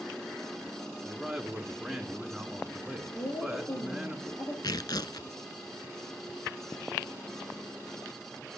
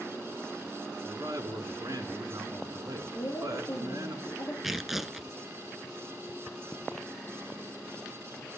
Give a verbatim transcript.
Arrival of the brandy was not long to live, but the man of